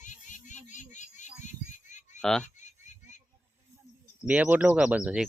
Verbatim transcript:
હા બે પોટલો કા બંધ છે